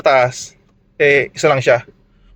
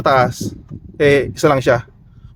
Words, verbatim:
taas, eh, isa lang siya.